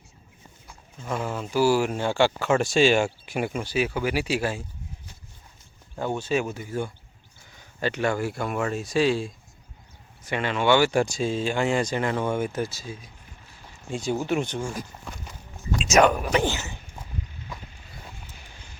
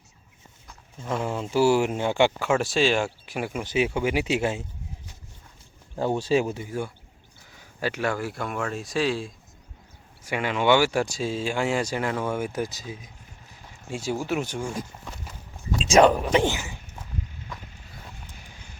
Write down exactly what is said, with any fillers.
હા તુર ને આ કાંક ખડ છે, આ ખીનકનું છે ખબર નથી કાંઈ, આવું છે બધું. જો એટલા વીઘામવાળી છે, શેણાનું વાવેતર છે. અહીંયા શેણાનું વાવેતર છે. નીચે ઉતરું છું, જાઓ